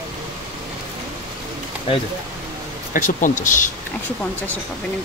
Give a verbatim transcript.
এই যে একশো পঞ্চাশ একশো পঞ্চাশ পাবেন।